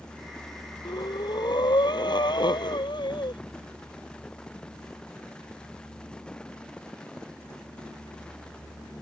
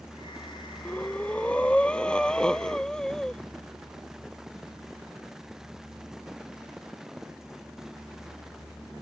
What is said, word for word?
(no speech)